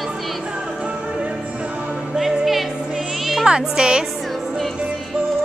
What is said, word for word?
Come on, Stace.